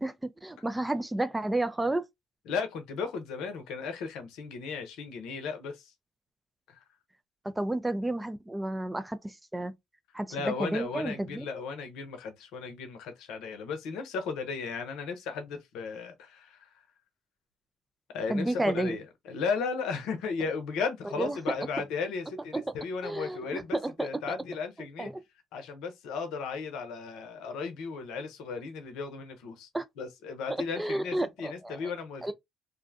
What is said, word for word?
ما حدش اداك هديه خالص؟ لا كنت باخد زمان وكان اخر خمسين جنيه عشرين جنيه، لا بس. طب وانت كبير ما حد ما, ما اخدتش حدش لا اداك وانا هديه وانا وانت كبير كبير؟ لا وانا كبير ما خدتش وانا كبير ما خدتش هدايا، لا بس نفسي اخد هديه، يعني انا نفسي حد في آه، نفسي اديك اخد هديه. هديه. لا لا لا يا بجد خلاص ابع- ابعتها لي يا ستي انستا بيه وانا موافق، ويا ريت بس ت- تعدي ال ألف جنيه عشان بس اقدر اعيد على قرايبي والعيال الصغيرين اللي بياخدوا مني فلوس، بس ابعتي لي ألف جنيه يا ستي انستا بيه وانا موافق.